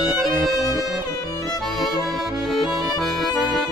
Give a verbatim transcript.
(no speech)